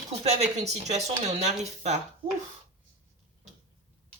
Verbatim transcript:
couper avec une situation, mais on n'arrive pas. Ouf.